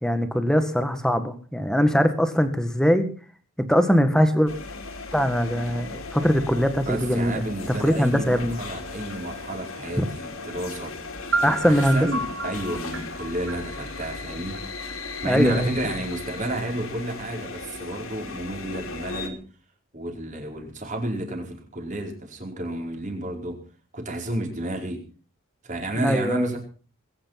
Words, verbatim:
يعني كلية الصراحة صعبة، يعني أنا مش عارف أصلا أنت إزاي. أنت أصلا ما ينفعش تقول على فترة الكلية بتاعتك دي بس يعني أنا جميلة. أنت في بالنسبة كلية لي هندسة يا ابني. مرحلة أي مرحلة في حياتي دراسة أحسن من هندسة. أحسن، أيوة، من الكلية اللي أنا دخلتها، فاهمني؟ مع إن أيوه على فكرة أيوه. يعني مستقبلها حلو وكل حاجة، بس برضه مملة بملل. وال... والصحاب اللي كانوا في الكلية ذات نفسهم كانوا مملين برضه، كنت أحسهم مش دماغي. فيعني أنا يعني أنا أيوه أيوه. مثلا